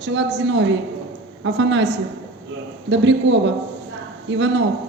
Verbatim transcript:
Шелак Зиновий, Афанасьев, да. Добрякова, да. Иванов,